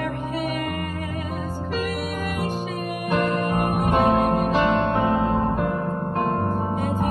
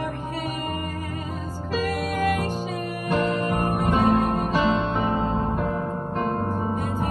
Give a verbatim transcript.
(no speech)